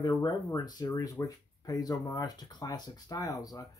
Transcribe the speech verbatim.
the Irreverent series, which pays homage to classic styles. Uh,